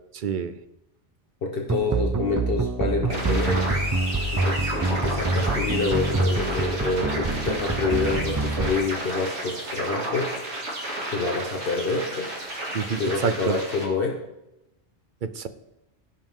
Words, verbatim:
Sí. Porque todos los momentos valen la pena. Tu vida o tu prioridad de tu familia y tu gasto de trabajo, te la vas a perder. Y te vas a acabar como es. Exacto.